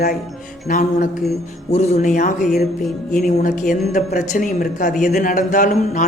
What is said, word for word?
நான் உனக்கு உறுதுணையாக இருப்பேன். இனி உனக்கு எந்த பிரச்சனையும் இருக்காது. எது நடந்தாலும் நான்